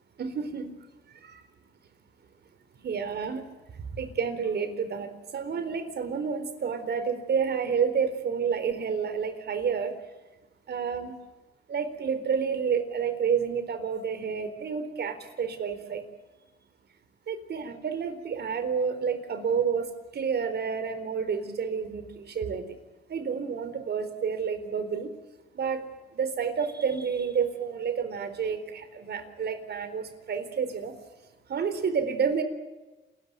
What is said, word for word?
Yeah, I can relate to that. Someone like someone once thought that if they had held their phone like hell like higher, um, like literally li- like raising it above their head, they would catch fresh Wi-Fi. Like they acted like the ad wa- like above was clearer and more digitally nutritious. I think I don't want to burst their like bubble, but the sight of them reading their phone like a magic va- like van was priceless. You know, honestly, they did a bit.